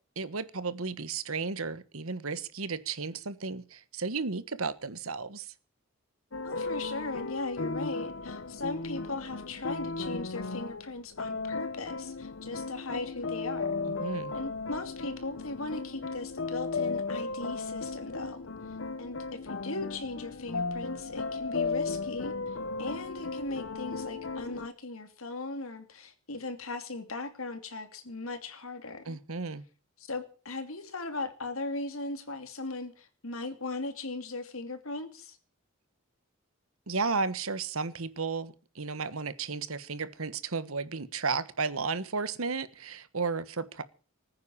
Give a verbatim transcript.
It would probably be strange or even risky to change something so unique about themselves. Oh, for sure. And yeah, you're right. Some people have tried to change their fingerprints on purpose just to hide who they are. Hmm. And most people, they want to keep this built-in I D system though. And if you do change your fingerprints, it can be risky and it can make things like unlocking your phone or even passing background checks much harder. Hmm. So, have you thought about other reasons why someone might want to change their fingerprints? Yeah, I'm sure some people, you know, might want to change their fingerprints to avoid being tracked by law enforcement or for pri-